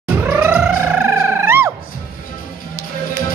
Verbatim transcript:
(no speech)